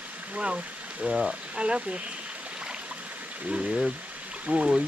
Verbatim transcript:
Wow. Yeah. I love it. Yeah, boy.